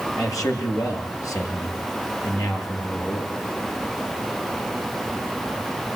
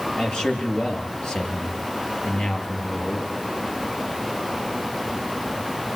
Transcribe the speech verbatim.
I have served you well, said he, and now from the Lord.